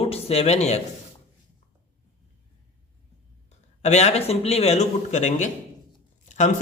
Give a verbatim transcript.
Root seven x. अब यहाँ पे सिंपली वैल्यू पुट करेंगे। हमसे